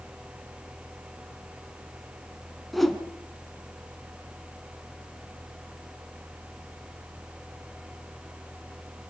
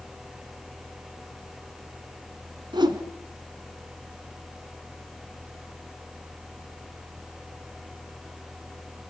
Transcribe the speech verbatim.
(no speech)